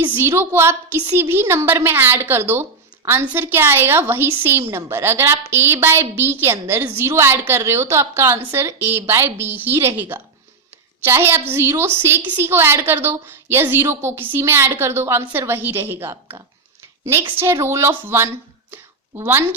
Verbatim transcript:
Zero को आप किसी भी नंबर में ऐड कर दो, आंसर क्या आएगा, वही सेम नंबर। अगर आप a बाय बी के अंदर जीरो ऐड कर रहे हो तो आपका आंसर a बाय बी ही रहेगा। चाहे आप जीरो से किसी को ऐड कर दो या जीरो को किसी में ऐड कर दो, आंसर वही रहेगा आपका। नेक्स्ट है रोल ऑफ वन। वन